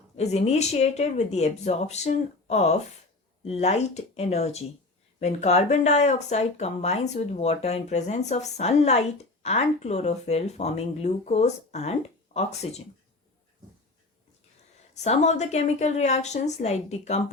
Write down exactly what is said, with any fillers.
is initiated with the absorption of light energy. When carbon dioxide combines with water in presence of sunlight and chlorophyll, forming glucose and oxygen. Some of the chemical reactions like decomposition